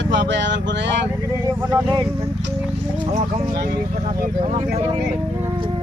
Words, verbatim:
Babayaran ko na yan. Hawakan mo. Hawakan mo.